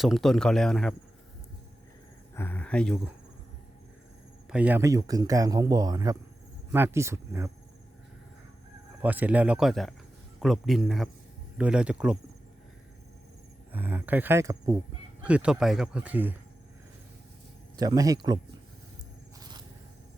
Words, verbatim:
ทรงต้นเขาแล้วนะครับให้อยู่พยายามให้อยู่กึ่งกลางของบ่อนะครับมากที่สุดนะครับพอเสร็จแล้วเราก็จะกลบดินนะครับโดยเราจะกลบคล้ายๆกับปลูกพืชทั่วไปครับก็คือจะไม่ให้กลบ